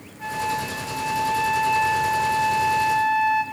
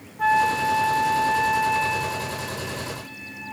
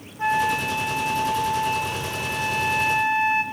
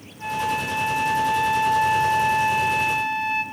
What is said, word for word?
(no speech)